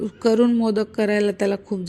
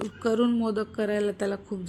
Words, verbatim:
करून मोदक करायला त्याला खूप